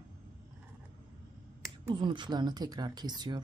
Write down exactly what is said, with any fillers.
Uzun uçlarını tekrar kesiyorum.